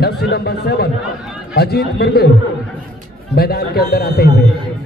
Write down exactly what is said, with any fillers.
Jersey number seven Ajit Murmu मैदान के अंदर आते हुए